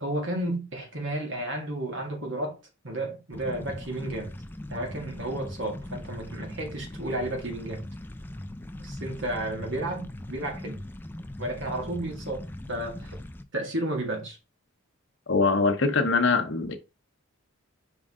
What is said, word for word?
هو كان احتمال يعني عنده عنده قدرات، وده وده باك يمين جامد، ولكن هو اتصاب، فانت ما ما لحقتش تقول عليه باك يمين جامد. بس انت لما بيلعب بيلعب حلو، ولكن على طول بيتصاب، فتأثيره ما بيبانش. هو هو الفكرة إن أنا